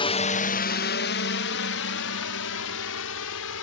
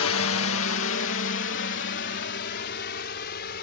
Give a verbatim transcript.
(no speech)